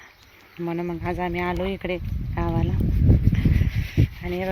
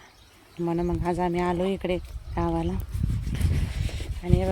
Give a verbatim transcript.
म्हणून मग आज आम्ही आलो इकडे गावाला. आणि